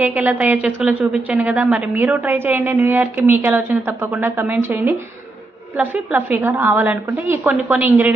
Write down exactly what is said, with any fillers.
Cake ఎలా తయారు చేసుకోవాలో చూపించాను కదా, మరి మీరు ట్రై చేయండి. న్యూ ఇయర్కి మీకు ఎలా వచ్చిందో తప్పకుండా కమెంట్ చేయండి. ఫ్లఫీ ఫ్లఫీగా రావాలనుకుంటే ఈ కొన్ని కొన్ని ఇంగ్రీడియంట్స్